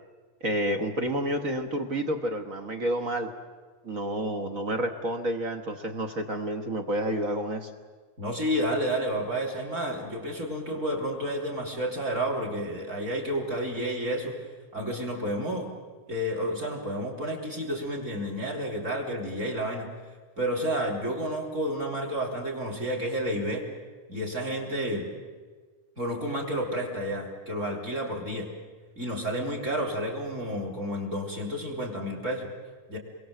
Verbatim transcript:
Eh, un primo mío tenía un turbito, pero el man me quedó mal. No, no me responde ya, entonces no sé también si me puedes ayudar con eso. No, sí, dale, dale, papá, esa es más. Yo pienso que un turbo de pronto es demasiado exagerado porque ahí hay que buscar D J y eso. Aunque si nos podemos, eh, o sea, nos podemos poner exquisitos, ¿sí me entiendes? Mierda, ¿qué tal? Que el D J y la vaina. Pero, o sea, yo conozco de una marca bastante conocida que es L I B y esa gente, conozco un man que los presta ya, que los alquila por día. Y nos sale muy caro, sale como, como en doscientos cincuenta mil pesos. Ya.